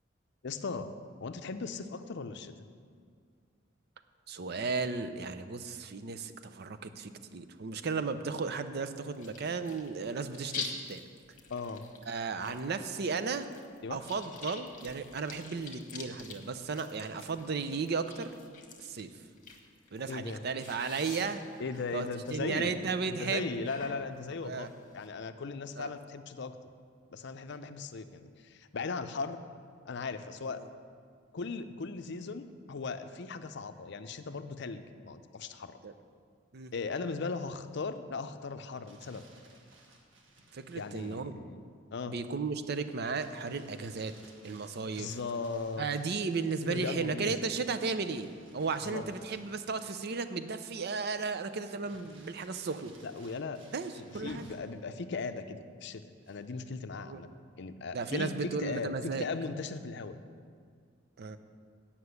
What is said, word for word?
يا اسطى، هو انت تحب الصيف اكتر ولا الشتاء؟ سؤال يعني. بص، في ناس تفرقت فيه كتير، والمشكله لما بتاخد حد ناس تاخد مكان ناس بتشتم في التاني. اه. آه عن نفسي انا ايوه. افضل، يعني انا بحب الاثنين حبيبي، بس انا يعني افضل اللي يجي اكتر الصيف. في ناس ايه ده؟ هتختلف عليا. ايه ده ايه تقعد ده انت تشتمني يعني انت زيي انت زيي لا لا لا لا، انت زيي والله. بتحب. يعني انا كل الناس فعلا بتحب الشتاء اكتر، بس انا بحب انا بحب الصيف يعني. بعيدا عن الحر. انا عارف، بس هو كل كل سيزون هو في حاجه صعبه. يعني الشتاء برضو تلج، ما تعرفش تتحرك. إيه، انا بالنسبه لي لو هختار، لا هختار الحر لسبب. فكرة ان يعني هو اه بيكون مشترك معاه حر الاجازات المصايف. آه بالظبط. دي بالنسبة لي الحنة. كان انت بجد. الشتاء هتعمل ايه؟ هو عشان انت اه بتحب بس تقعد في سريرك متدفي. آه انا انا كده تمام بالحاجة السخنة. لا ويلا. ماشي كل في حاجة. بيبقى, بيبقى في كآبة كده في الشتاء، انا دي مشكلتي معاها عامة. اللي بيبقى لا، في ناس في في بتقول ما اكتئاب، في اكتئاب تمثلش. منتشر في الهواء. آه.